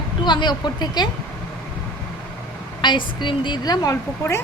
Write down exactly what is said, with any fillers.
একটু আমি ওপর থেকে আইসক্রিম দিয়ে দিলাম অল্প করে।